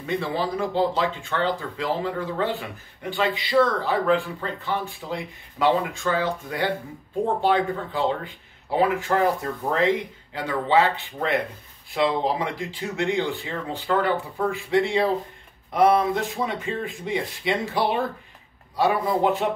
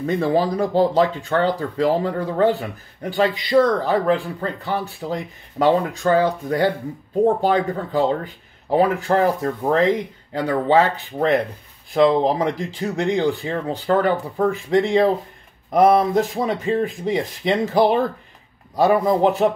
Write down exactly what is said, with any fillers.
I mean, they wanted to know if I would like to try out their filament or the resin. And it's like, sure, I resin print constantly, and I wanted to try out, they had four or five different colors. I wanted to try out their gray and their wax red. So I'm going to do two videos here, and we'll start out with the first video. Um, this one appears to be a skin color. I don't know what's up